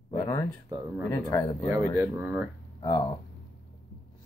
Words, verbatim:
Blood orange? Blood orange? We didn't try the blood orange. Yeah, we did, remember? Oh.